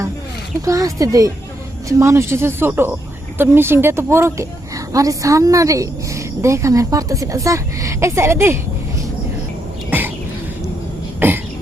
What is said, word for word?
একটু আসতে দে, মানুষটি যে ছোট, তো মেশিনটা এত বড় কে? আরে সার না রে, দেখ আমি আর পারতেছি না স্যার, এই স্যারে দে।